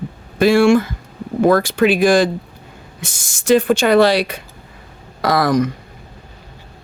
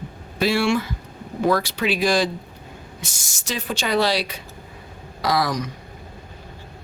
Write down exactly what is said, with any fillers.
boom, works pretty good. Stiff, which I like. Um,